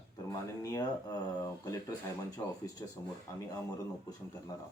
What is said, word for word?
तर माननीय कलेक्टर साहेबांच्या ऑफिसच्या समोर आम्ही आमरण उपोषण करणार आहोत.